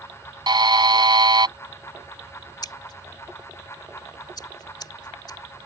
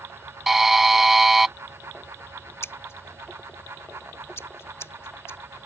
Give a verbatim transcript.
(no speech)